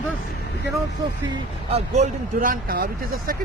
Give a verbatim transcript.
You can also see a golden Durant car, which is the second